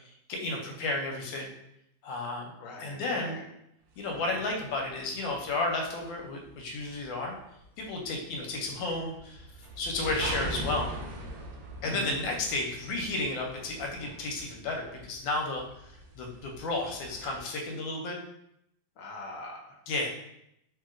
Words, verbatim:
get, you know, preparing everything. Um, and then, you know, what I like about it is, you know, if there are leftover, wh- which usually there are, people will take, you know, take some home, so it's a way to share as well. And then the next day, reheating it up, it's, I think it tastes even better because now the, the the broth is kind of thickened a little bit. Ah, Yeah,